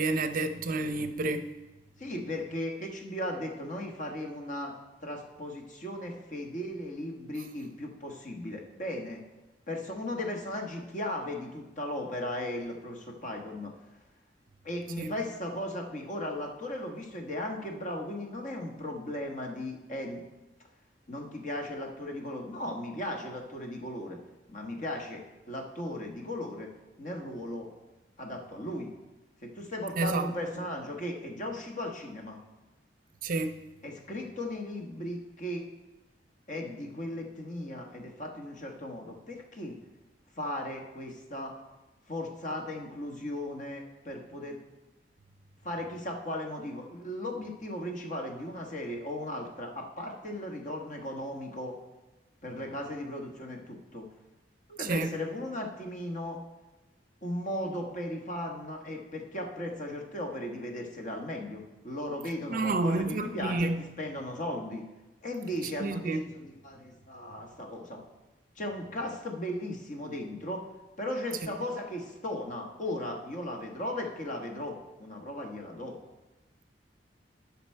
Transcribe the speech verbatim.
viene detto nei libri. Sì, perché H B O ha detto noi faremo una trasposizione fedele ai libri il più possibile. Bene, perso- uno dei personaggi chiave di tutta l'opera è il professor Python. E mi fa Sì, questa cosa qui. Ora l'attore l'ho visto ed è anche bravo, quindi non è un problema di eh, non ti piace l'attore di colore. No, mi piace l'attore di colore, ma mi piace l'attore di colore nel ruolo adatto a lui. Se tu stai portando un esatto. personaggio che è già uscito al cinema, Sì, è scritto nei libri che è di quell'etnia ed è fatto in un certo modo, perché fare questa forzata inclusione per poter fare chissà quale motivo? L'obiettivo principale di una serie o un'altra, a parte il ritorno economico per le case di produzione e tutto, deve essere sì, pure un attimino un modo per i fan e per chi apprezza certe opere di vedersele al meglio. Loro vedono no, no, qualcosa che gli piace e ti infatti, spendono soldi. E invece sì, hanno deciso sì, di fare sta, sta cosa. C'è un cast bellissimo dentro, però c'è questa sì. cosa che stona. Ora io la vedrò perché la vedrò, una prova gliela do.